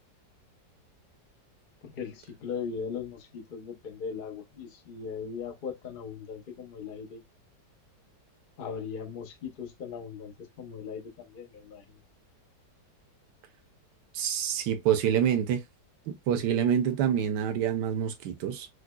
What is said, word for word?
Porque el ciclo de vida de los mosquitos depende del agua. Y si hay agua tan abundante como el aire, habría mosquitos tan abundantes como el aire también, me imagino. Sí, posiblemente. Posiblemente también habrían más mosquitos.